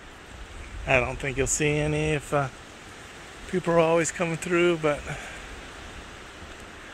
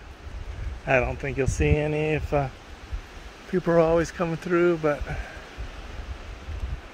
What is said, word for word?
I don't think you'll see any if uh, people are always coming through, but